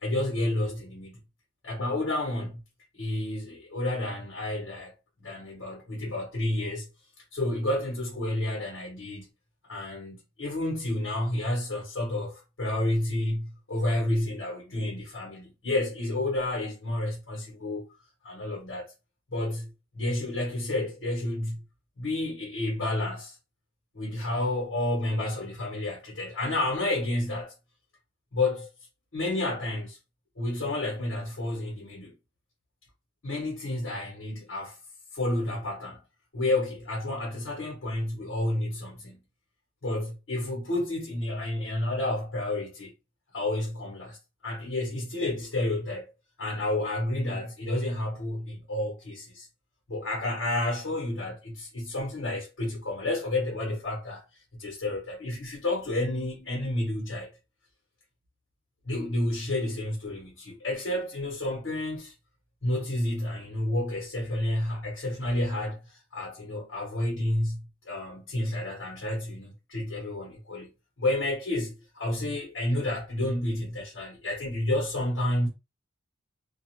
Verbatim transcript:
I just get lost in the middle. Like my older one is older than I like than about with about three years. So he got into school earlier than I did. And even till now he has some sort of priority over everything that we do in the family. Yes, he's older, he's more responsible and all of that. But there should, like you said, there should be a, a balance with how all members of the family are treated. And now I'm not against that. But many a times, with someone like me that falls in the middle, many things that I need have followed that pattern. Where okay, at one at a certain point, we all need something. But if we put it in, a, in an order of priority, I always come last. And yes, it's still a stereotype, and I will agree that it doesn't happen in all cases. But I can I assure you that it's it's something that is pretty common. Let's forget about the fact that it's a stereotype. If, if you talk to any any middle child, they, they will share the same story with you. Except, you know, some parents notice it and, you know, work exceptionally ha- exceptionally hard at, you know, avoiding um, things like that and try to, you know, treat everyone equally. But in my case, I'll say I know that you don't do it intentionally. I think you just sometimes